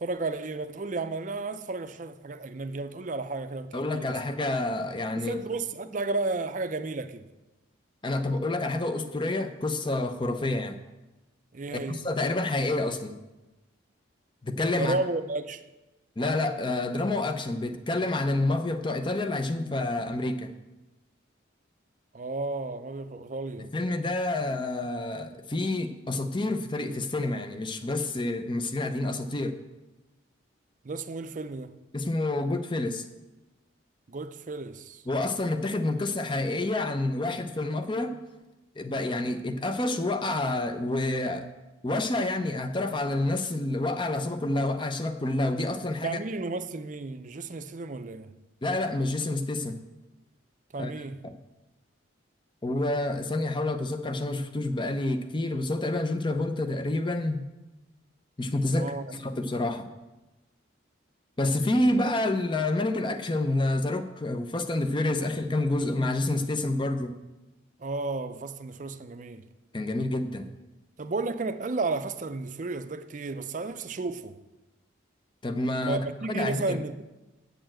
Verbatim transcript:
اتفرج على ايه؟ ما تقول لي يا عم، انا عايز اتفرج على شويه حاجات اجنبي كده، بتقول لي على حاجه كده اقول بتقول لك لي على بس. حاجه بس انت يعني. بص، هات لي حاجه بقى، حاجه جميله كده. انا طب اقول لك على حاجه اسطوريه، قصه خرافيه يعني. ايه هي هي؟ قصه تقريبا حقيقيه اصلا. بتتكلم ده عن، رعب ولا اكشن؟ لا لا، آه، دراما واكشن. بتتكلم عن المافيا بتوع ايطاليا اللي عايشين في امريكا. اه، مافيا ايطاليا. الفيلم ده آه، فيه اساطير في تاريخ في السينما، يعني مش بس ممثلين قاعدين، اساطير. ده اسمه ايه الفيلم ده؟ اسمه جود فيلس. جود فيلس. هو اصلا متاخد من قصه حقيقيه عن واحد في المافيا، بقى يعني اتقفش ووقع ووشى، يعني اعترف على الناس اللي وقع العصابه كلها، وقع الشبكه كلها، ودي اصلا بتاع حاجه. مين الممثل؟ مين، جيسون ستيدم ولا ايه؟ لا لا، مش جيسون ستيسن. بتاع مين؟ هو ثانية أحاول أتذكر عشان ما شفتوش بقالي كتير، بس هو تقريبا جون ترافولتا تقريبا. مش متذكر اه. بالظبط بصراحة. بس في بقى المانيك الأكشن، ذا روك وفاست أند فيوريوس آخر كام جزء مع جيسون ستيسن برضه. اه، فاست اند فيرس كان جميل. كان جميل جدا. طب بقول لك، انا اتقل على فاست اند فيوريوس ده كتير، بس انا نفسي اشوفه. طب ما ما ما تيجي تتفرج عليه. مثلا